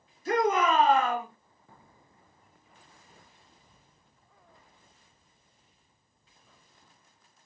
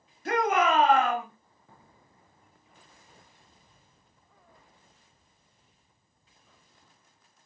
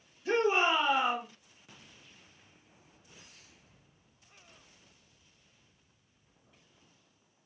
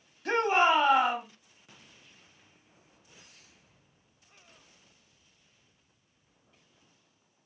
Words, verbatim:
to um